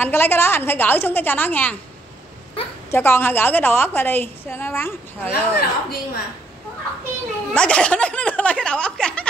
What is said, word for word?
Anh có lấy cái đó anh phải gỡ xuống cái cho nó nha. Cho con hãy gỡ cái đầu ốc ra đi cho nó vắng. Trời ơi. Cái đầu ốc riêng mà. Đó trời ơi, nó đưa lên cái đầu ốc ra.